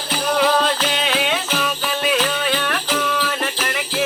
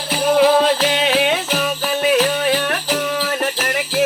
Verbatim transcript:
(no speech)